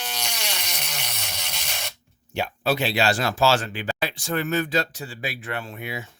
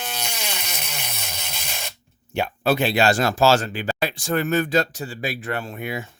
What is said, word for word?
Yeah, okay, guys, I'm going to pause and be back. So we moved up to the big Dremel here.